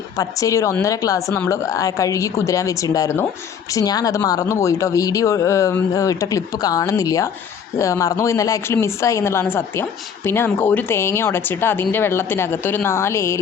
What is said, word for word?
പച്ചരി ഒരു ഒന്നര ഗ്ലാസ് നമ്മൾ കഴുകി കുതിരാൻ വെച്ചിട്ടുണ്ടായിരുന്നു. പക്ഷെ ഞാനത് മറന്നു പോയിട്ടോ, വീഡിയോ ഇട്ട ക്ലിപ്പ് കാണുന്നില്ല, മറന്നുപോയി എന്നല്ല, ആക്ച്വലി മിസ്സായി എന്നുള്ളതാണ് സത്യം. പിന്നെ നമുക്ക് ഒരു തേങ്ങ ഉടച്ചിട്ട് അതിൻ്റെ വെള്ളത്തിനകത്ത് ഒരു നാല് ഏല